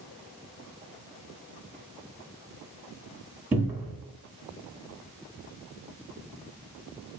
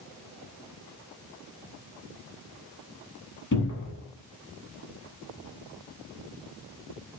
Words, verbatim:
(no speech)